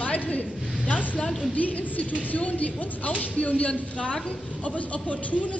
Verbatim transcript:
Weiterhin das Land und die Institutionen, die uns ausspionieren, fragen, ob es opportun ist,